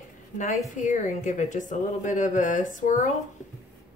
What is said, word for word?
knife here and give it just a little bit of a swirl.